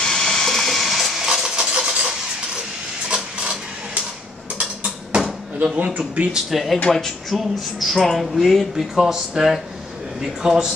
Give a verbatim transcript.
I don't want to beat the egg white too strongly because the because